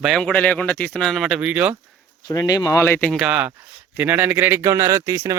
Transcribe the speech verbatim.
భయం కూడా లేకుండా తీస్తున్నాను అనమాట వీడియో. చూడండి మా వాళ్ళు అయితే ఇంకా తినడానికి రెడీగా ఉన్నారు. తీసిన